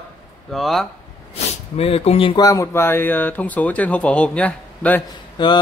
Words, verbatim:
Đó, mình cùng nhìn qua một vài thông số trên hộp vỏ hộp nhé. Đây,